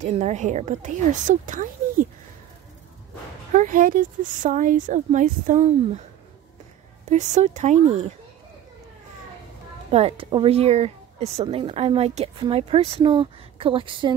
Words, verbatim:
in their hair, but they are so tiny. Her head is the size of my thumb. They're so tiny. But over here is something that I might get from my personal collection.